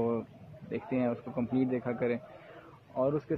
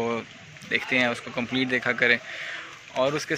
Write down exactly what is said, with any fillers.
तो देखते हैं, उसको कंप्लीट देखा करें। और उसके